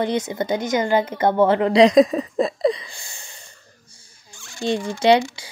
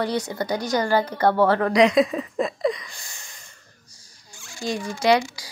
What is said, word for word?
और ये उसे पता नहीं चल रहा कि कब ऑन होना है। ये जी टेंट